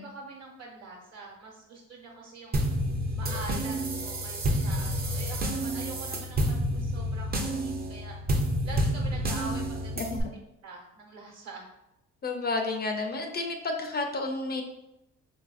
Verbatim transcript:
Iba kami ng panlasa, mas gusto niya kasi yung maalat o kaysa sa ano, eh, ako naman ayoko naman ng pan sobrang asin kaya lagi kami nag-aaway pagdating sa timpla ng lasa. Sabagay nga naman at may pagkakataon may